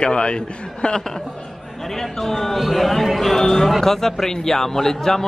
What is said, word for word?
かわいい. Cosa prendiamo? Leggiamo